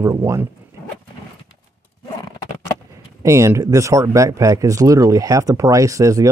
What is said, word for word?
over one. And this Hart backpack is literally half the price as the other.